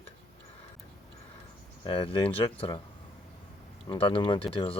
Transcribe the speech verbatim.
É, dentro de Lectra. Não tá no manter teus